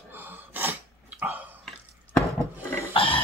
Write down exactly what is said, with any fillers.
(no speech)